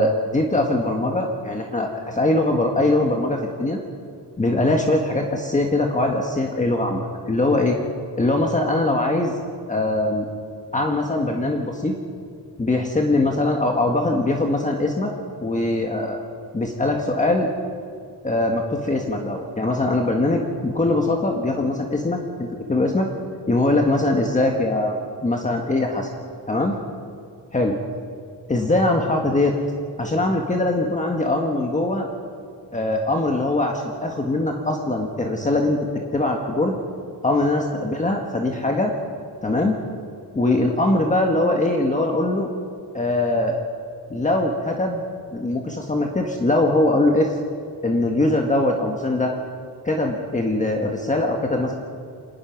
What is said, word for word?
دي بتبقى في البرمجه، يعني احنا في اي لغه بر... اي لغه برمجه في الدنيا بيبقى لها شويه حاجات اساسيه كده، قواعد اساسيه في اي لغه عامه، اللي هو ايه؟ اللي هو مثلا انا لو عايز آم، اعمل مثلا برنامج بسيط بيحسب لي مثلا، او او باخد بياخد مثلا اسمك وبيسالك سؤال آه، مكتوب في اسمك ده. يعني مثلا انا البرنامج بكل بساطه بياخد مثلا اسمك، انت تكتب له اسمك، يقوم يقول لك مثلا ازيك يا مثلا ايه يا حسن. تمام؟ حلو. ازاي اعمل الحركه ديت؟ عشان اعمل كده لازم يكون عندي امر من جوه، آه، امر اللي هو عشان اخد منك اصلا الرساله دي انت بتكتبها على الكيبورد، امر ان انا استقبلها، فدي حاجه. تمام. والامر بقى اللي هو ايه؟ اللي هو اقول له آه لو كتب، ممكن اصلا ما يكتبش، لو هو قال له اف ان اليوزر دوت او المسلم ده كتب ال- الرساله، او كتب مثلا